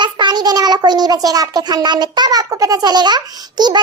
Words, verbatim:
गिलास पानी देने वाला कोई नहीं बचेगा आपके खानदान में। तब आपको पता चलेगा कि